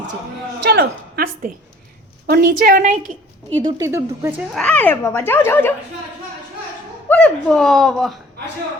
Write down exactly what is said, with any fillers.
চলো আসতে, ওর নিচে অনেক ইঁদুর টিঁদুর ঢুকেছে। আরে বাবা যাও যাও যাও, ওরে বাবা